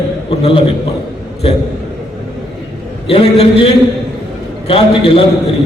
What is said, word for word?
ஒரு நல்ல வேட்பாளர். சரி, எனக்கு தெரிஞ்சு கார்த்திக் எல்லாத்துக்கும் தெரியும்.